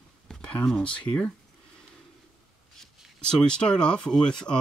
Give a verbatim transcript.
panels here. So we start off with